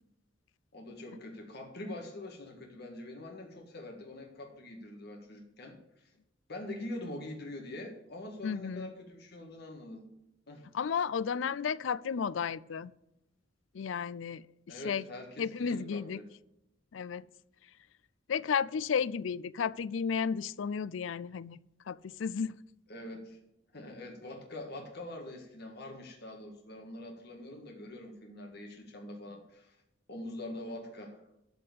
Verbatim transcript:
O da çok kötü. Capri başlı başına kötü bence. Benim annem çok severdi. Bana hep capri giydirirdi ben çocukken. Ben de giyiyordum o giydiriyor diye. Ama Hı sonra ne hı. kadar kötü bir şey olduğunu anladım. Ama o dönemde kapri modaydı. Yani Evet, şey herkes hepimiz giyiyordu capri. giydik. Evet. Ve kapri şey gibiydi. Kapri giymeyen dışlanıyordu yani hani kaprisiz. Evet. Evet, vatka, vatka vardı eskiden. Varmış daha doğrusu. Ben onları hatırlamıyorum da görüyorum filmlerde, Yeşilçam'da falan. Omuzlarda vatka.